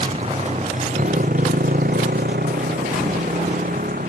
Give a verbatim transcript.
(no speech)